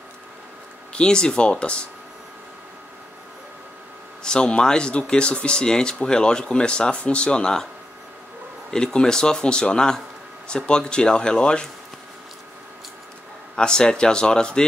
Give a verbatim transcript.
quinze voltas são mais do que suficiente para o relógio começar a funcionar. Ele começou a funcionar, você pode tirar o relógio, acerte as horas dele.